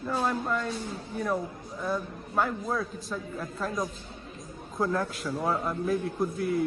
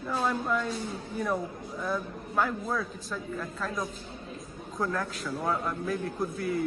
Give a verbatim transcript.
No, I'm, I'm you know, uh, my work, it's like a kind of connection, or uh, maybe could be